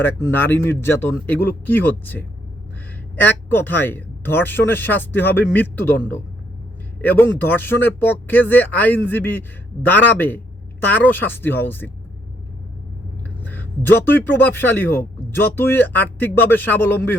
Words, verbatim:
এক নারী নির্যাতন, এগুলো কি হচ্ছে? এক কথায় ধর্ষণের শাস্তি হবে মৃত্যুদণ্ড, এবং ধর্ষণের পক্ষে যে আইনজীবী দাঁড়াবে তারও শাস্তি হওয়া উচিত। যতই প্রভাবশালী হোক, যতই আর্থিকভাবে স্বাবলম্বী